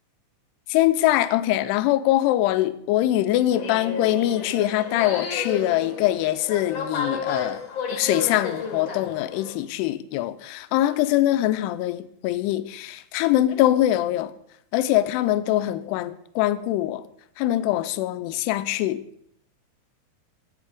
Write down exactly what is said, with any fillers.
现在 OK，然后过后我我与另一班闺蜜去，她带我去了一个也是以呃水上活动的，一起去游。哦，那个真的很好的回忆。他们都会游泳，而且他们都很关关顾我。他们跟我说：“你下去。”